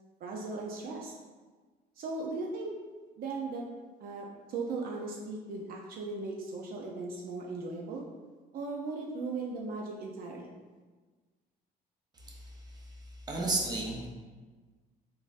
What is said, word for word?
frazzled and stressed. So, do you think then that uh, total honesty could actually make social events more enjoyable? Or would it ruin the magic entirely? Honestly,